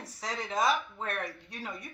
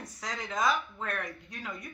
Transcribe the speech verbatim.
Set it up where, you know, you